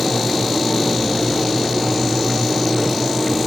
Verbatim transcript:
(no speech)